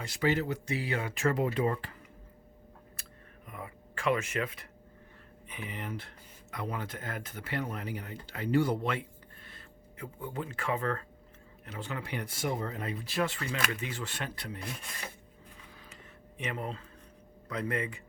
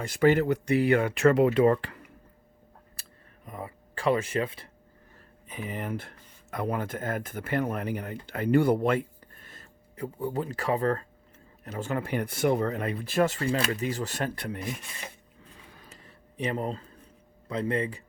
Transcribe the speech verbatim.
I sprayed it with the uh, Turbo Dork uh, color shift, and I wanted to add to the panel lining, and I, I knew the white it, it wouldn't cover, and I was going to paint it silver, and I just remembered these were sent to me. Ammo by M I G,